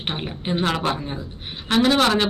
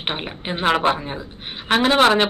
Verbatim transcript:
ഇഷ്ടമല്ല എന്നാണ് പറഞ്ഞത്. അങ്ങനെ പറഞ്ഞപ്പോൾ